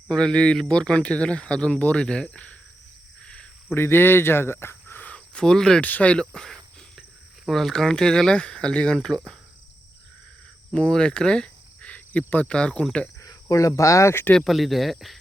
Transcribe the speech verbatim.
ನೋಡಿ ಅಲ್ಲಿ ಇಲ್ಲಿ ಬೋರ್ ಕಾಣ್ತಿದ್ದಲ್ಲ, ಅದೊಂದು ಬೋರ್ ಇದೆ ನೋಡಿ. ಇದೇ ಜಾಗ ಫುಲ್ ರೆಡ್ ಸಾಯಿಲು ನೋಡಿ, ಅಲ್ಲಿ ಕಾಣ್ತಿದ್ದಲ್ಲ ಅಲ್ಲಿ ಗಂಟ್ಲು. ಮೂರು ಎಕರೆ ಇಪ್ಪತ್ತಾರು ಕುಂಟೆ, ಒಳ್ಳೆ ಬ್ಯಾಕ್ ಸ್ಟೇಪಲ್ಲಿದೆ.